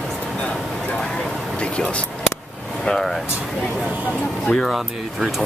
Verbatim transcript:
No, exactly. Ridiculous. All right. We are on the three twenty.